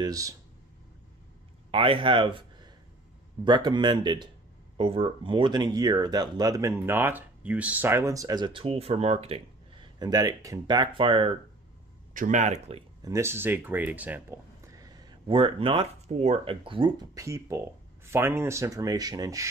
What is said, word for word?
is I have recommended over more than a year that Leatherman not use silence as a tool for marketing, and that it can backfire dramatically. And this is a great example. Were it not for a group of people finding this information and